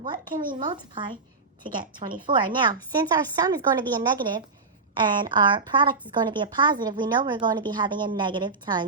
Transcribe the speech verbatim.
What can we multiply to get twenty-four? Now, since our sum is going to be a negative and our product is going to be a positive, we know we're going to be having a negative times